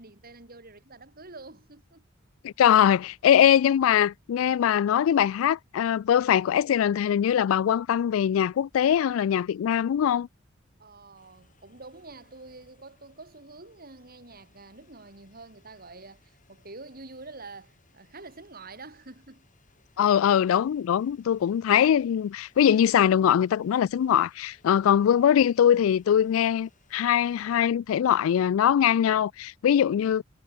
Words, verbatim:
điền tên anh vô đi rồi chúng ta đám cưới luôn. Trời, ê, ê nhưng mà nghe bà nói cái bài hát uh, Perfect của Ed Sheeran thì hình như là bà quan tâm về nhạc quốc tế hơn là nhạc Việt Nam đúng không? Ờ, cũng đúng nha, tôi, tôi có tôi có xu hướng ờ, nghe nhạc à, nước ngoài nhiều hơn, người ta gọi à, một kiểu vui vui đó là à, khá là xính ngoại đó. ờ ờ đúng đúng, tôi cũng thấy ví dụ như xài đồ ngọt người ta cũng nói là xính ngoại. Ờ, còn với với riêng tôi thì tôi nghe hai hai thể loại à, nó ngang nhau. Ví dụ như